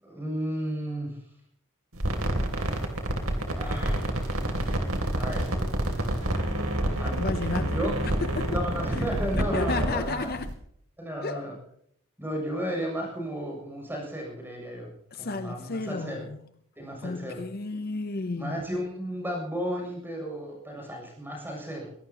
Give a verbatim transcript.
Mm. Apa sih Nat? No, no, no, no, no, no, no. No, yo me vería más como, como un salsero, creería yo. Salsero. Salsero. Sí, más salsero. Okay. Más así un Bad Bunny, pero, pero sal, más salsero.